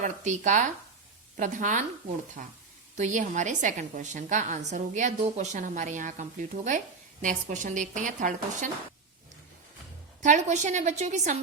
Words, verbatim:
प्रवृत्ति का प्रधान गुण था। तो ये हमारे सेकंड क्वेश्चन का आंसर हो गया। दो क्वेश्चन हमारे यहाँ कंप्लीट हो गए। नेक्स्ट क्वेश्चन देखते हैं, थर्ड क्वेश्चन। थर्ड क्वेश्चन है बच्चों की